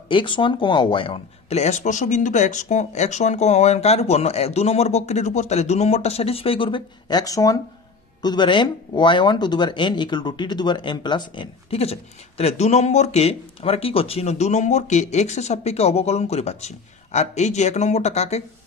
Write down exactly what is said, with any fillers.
X one comma Y one, তাহলে স্পর্শ বিন্দুটা x x one comma Y one কার উপর? দু নম্বর বক্রের উপর, তাহলে দু নম্বরটা স্যাটিসফাই করবে। X one to the power M Y one to the power N equal to T to the power M plus N, ঠিক আছে। তাহলে দু নম্বরকে আমরা কি করছি না, দু নম্বরকে এক্স এর সাপেক্ষে অবকলন করে পাচ্ছি, আর এই যে এক নম্বরটা কাকে